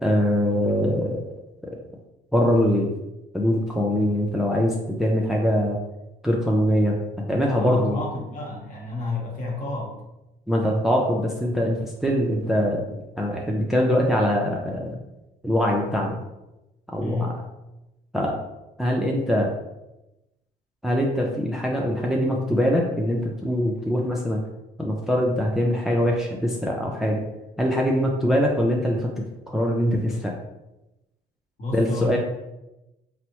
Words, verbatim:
آه، بره الحدود القانونية. انت لو عايز تعمل حاجة غير قانونية هتعملها اه برضه. هتعاقب بقى، يعني انا هيبقى في عقاب. ما انت هتتعاقب، بس انت انت ستيل انت. يعني احنا بنتكلم دلوقتي على آه، الوعي بتاعنا، او امم ع- فهل انت هل انت في الحاجة الحاجة دي مكتوبة لك ان انت تقوم تروح مثلا، نفترض هتعمل حاجة وحشة تسرق او حاجة، هل الحاجة دي مكتوبة لك ولا انت اللي خدت القرار ان انت تسرق؟ ده بص هو السؤال.